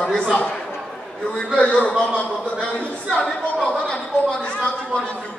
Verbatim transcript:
You will know Yoruba man from the and when you see an Igbo man, when an Igbo man is counting money, you